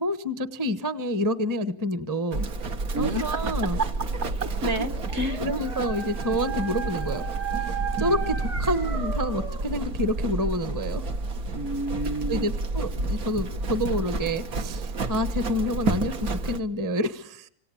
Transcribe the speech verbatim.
"어 진짜 쟤 이상해." 이러긴 해요 대표님도. "아니야." 네. 이러면서 이제 저한테 물어보는 거예요. "저렇게 독한 사람 어떻게 생각해?" 이렇게 물어보는 거예요. 음. 이제 서로 저도 저도 모르게 "아 제 동료가 아니었으면 좋겠는데요." 이러